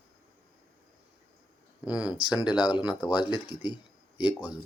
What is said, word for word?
Sunday लागला ना, आता वाजलेत किती, एक वाजून